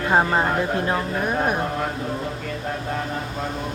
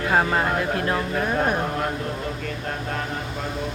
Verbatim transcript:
พามาเด้อพี่น้องเด้อ